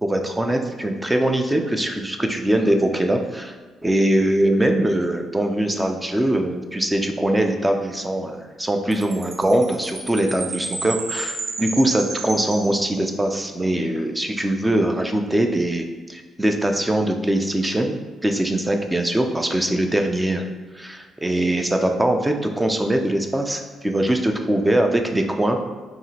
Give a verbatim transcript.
Pour être honnête, c'est une très bonne idée que ce que, ce que tu viens d'évoquer là. Et euh, même euh, dans une salle de jeu, euh, tu sais, tu connais les tables, elles sont, euh, elles sont plus ou moins grandes, surtout les tables de snooker. Du coup, ça te consomme aussi l'espace. Mais euh, si tu veux rajouter des, des stations de PlayStation, PlayStation cinq bien sûr, parce que c'est le dernier, et ça va pas en fait te consommer de l'espace. Tu vas juste te trouver avec des coins